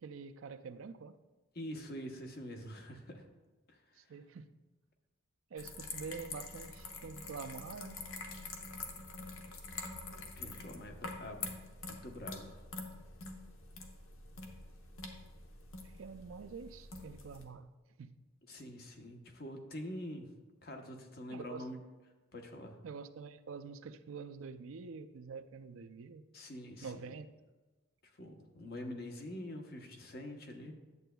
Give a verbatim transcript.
Aquele cara que é branco, ó. Isso, isso, esse mesmo. Sei. É, eu escuto bem bastante Kendrick Lamar. Kendrick Lamar é brabo, muito brabo. Mas é isso, Kendrick Lamar. Sim, sim. Tipo, tem. Cara, tô tentando lembrar eu o gosto, nome. Pode falar. Eu gosto também daquelas músicas tipo anos dois mil, dos rap anos dois mil, Sim, sim. noventa. Tipo, um Eminemzinho, um fifty Cent ali.